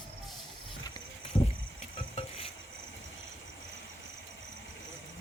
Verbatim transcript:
(no speech)